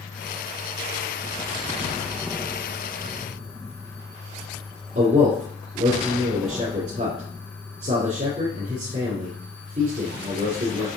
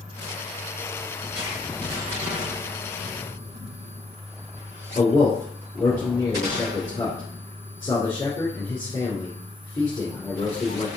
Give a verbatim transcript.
A wolf, lurking near the shepherd's hut, saw the shepherd and his family feasting on roasted